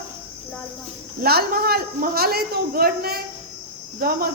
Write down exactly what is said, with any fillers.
लाल महाल, महाल आहे तो, गड नाही. ग